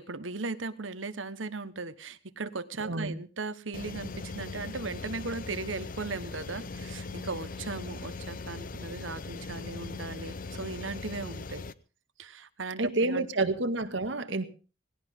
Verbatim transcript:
ఇప్పుడు వీలైతే అప్పుడు ఎళ్ళే ఛాన్స్ అయినా ఉంటది. ఇక్కడికొచ్చాక అవును. ఎంత ఫీలింగ్ అనిపించిందంటే, అంటే వెంటనే కూడా తిరిగి ఎళ్ళిపోలేము గదా! ఇంకా వచ్చాము, వచ్చాక అనుకున్నది సాధించాలి, ఉండాలి. సో, ఇలాంటివే ఉంటాయి. అయితే అలాంటప్పుడు మీరు ఏమంటే చదువుకున్నాక ఎన్